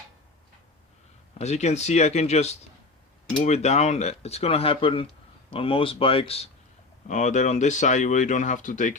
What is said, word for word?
As you can see, I can just move it down. It's gonna happen on most bikes uh, that on this side you really don't have to take